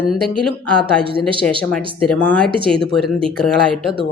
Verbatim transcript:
എന്തെങ്കിലും ആ തഹജ്ജുദിൻ്റെ ശേഷമായിട്ട് സ്ഥിരമായിട്ട് ചെയ്തു പോരുന്ന ദിക്റുകളായിട്ടോ